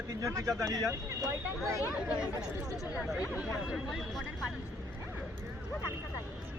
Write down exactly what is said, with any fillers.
তিনজন টিকা দাঁড়িয়ে যান।